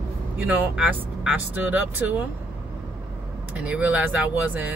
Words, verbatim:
you know, I, I stood up to them, and they realized I wasn't